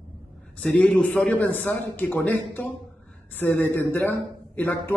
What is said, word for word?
Sería ilusorio pensar que con esto se detendrá el actual